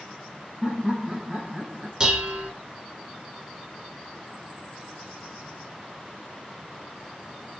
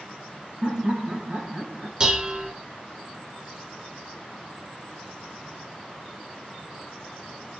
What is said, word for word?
(no speech)